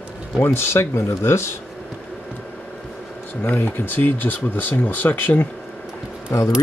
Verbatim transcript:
one segment of this. So now you can see just with a single section. Now the